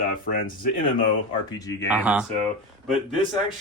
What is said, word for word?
uh, friends. It's an M M O R P G game. Uh-huh. So, but this actually